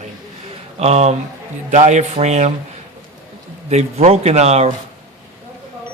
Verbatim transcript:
Um, diaphragm. They've broken our